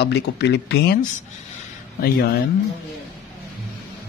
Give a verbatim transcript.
Republic of Philippines. Ayan.